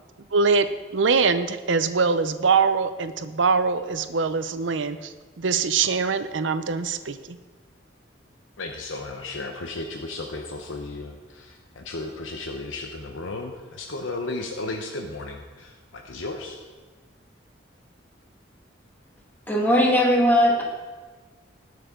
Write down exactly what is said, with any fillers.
lend as well as borrow, and to borrow as well as lend. This is Sharon, and I'm done speaking. Thank you so much, Sharon. Appreciate you. We're so grateful for you, and truly appreciate your leadership in the room. Let's go to Elise. Elise, good morning. Mike is yours. Good morning, everyone.